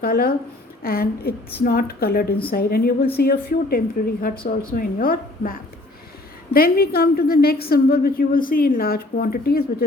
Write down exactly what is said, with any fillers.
color and it's not colored inside, and you will see a few temporary huts also in your map. Then we come to the next symbol which you will see in large quantities, which is